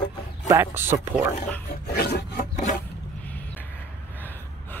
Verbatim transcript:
back support.